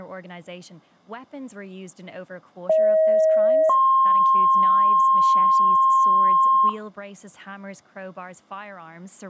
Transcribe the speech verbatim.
organization, weapons were used in over a quarter of those crimes. That includes knives, machetes, swords, wheel braces, hammers, crowbars, firearms,